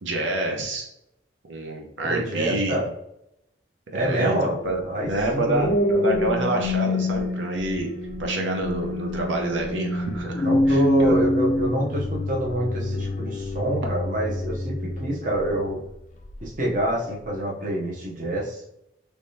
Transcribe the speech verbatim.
jazz, um Pô, jazz, R and B, cara. É mesmo? Pra- Aí né? Pra dar, pra dar aquela relaxada, sabe? sim. Pra ir, pra chegar no, no trabalho levinho. Não tô, Eu, eu, eu eu não tô escutando muito esse tipo de som, cara, mas eu sempre quis, cara, eu quis pegar, assim, fazer uma playlist de jazz.